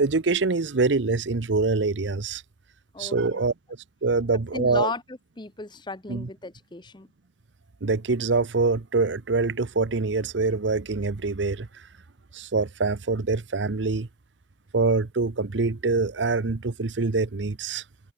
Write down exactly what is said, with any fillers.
Education is very less in rural areas. So Oh, yeah. uh, uh, the I've seen a uh, lot of people struggling with education. the kids of uh, tw- twelve to fourteen years were working everywhere for fa- for their family, for to complete uh, and to fulfill their needs.